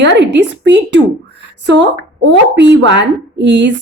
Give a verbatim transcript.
here it is P two. So O P one is